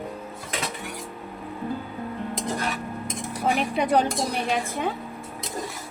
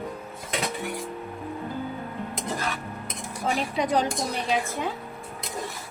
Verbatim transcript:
অনেকটা জল কমে গেছে।